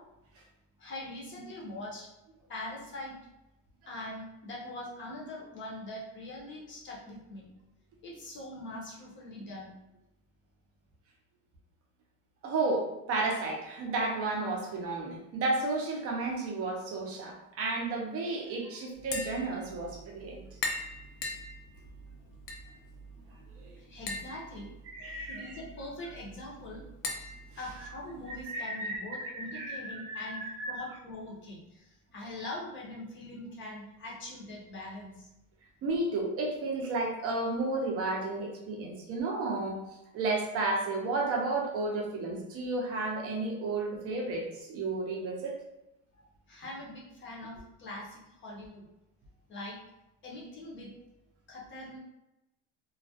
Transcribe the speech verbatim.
I recently watched Parasite, and that was another one that really stuck with me. It's so masterfully done. Oh, Parasite. That one was phenomenal. The social commentary was so sharp, and the way it shifted genres was brilliant. Exactly. It is a perfect example of how movies can be both entertaining and thought provoking. I love when a film can achieve that balance. Me too. It feels like a more rewarding experience, you know, less passive. What about older films? Do you have any old favorites you revisit? I'm a big fan of classic Hollywood, like anything with Catherine